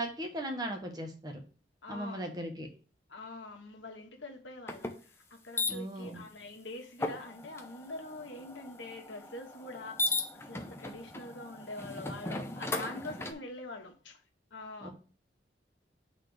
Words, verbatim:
కి తెలంగాణకు వచ్చేస్తారు అమ్మమ్మ దగ్గరికి. అమ్మ వాళ్ళ ఇంటికి వెళ్ళిపోయేవాళ్ళు. అక్కడ అసలుకి ఆ నైన్ డేస్ కూడా అంటే అందరూ ఏంటంటే డ్రెస్సెస్ కూడా అసలు ఎంత ట్రెడిషనల్గా ఉండేవాళ్ళు. వాళ్ళు దానికోసం వెళ్ళేవాళ్ళం.